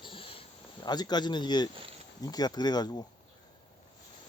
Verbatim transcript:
아직까지는 이게 인기가 덜해가지고